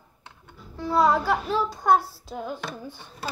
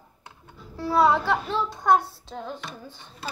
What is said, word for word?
Oh, I got no plasters and stuff.